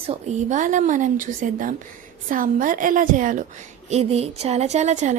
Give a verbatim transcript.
So ఇవాళ మనం చూసేద్దాం సాంబార్ ఎలా చేయాలో. ఇది చాలా చాలా చాలా